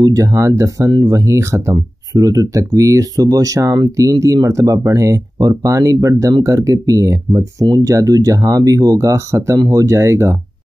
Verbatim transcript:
जहाँ दफन वहीं ख़त्म। सूरत तकवीर सुबह शाम तीन तीन मरतबा पढ़ें और पानी पर दम करके पिएं। मदफून जादू जहाँ भी होगा ख़त्म हो जाएगा।